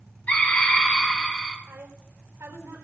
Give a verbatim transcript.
I, I was not